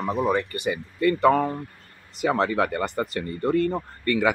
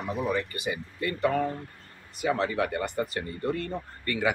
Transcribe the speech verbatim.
con l'orecchio sente tin ton. Siamo arrivati alla stazione di Torino. Ringrazio